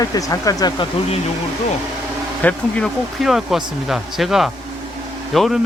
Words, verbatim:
할 때 잠깐 잠깐 돌리는 용으로도 배풍기는 꼭 필요할 것 같습니다. 제가 여름에